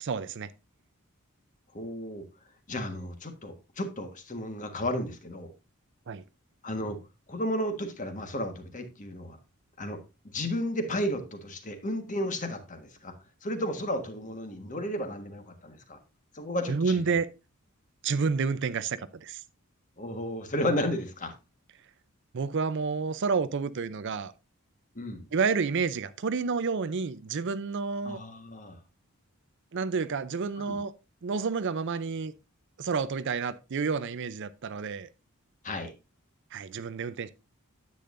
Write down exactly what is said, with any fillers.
そうですね。ほう。じゃあ、あの、ちょっとちょっと質問が変わるんですけど、はい。あの、子供の時から、まあ、空が飛びたいっていうのは、あの、自分でパイロットとして運転をしたかったんですか？それとも空を飛ぶものに乗れれば何でもよかったんですか？そこがちょっ自と知りたい。分で自分で運転がしたかったです。おお、それはなんでですか？僕はもう空を飛ぶというのが、うん。いわゆるイメージが鳥のように自分あの、あ、なんというか、自分うん。の望むがままに空を飛びたいなっていうようなイメージだったので、はい。はい、自分で運転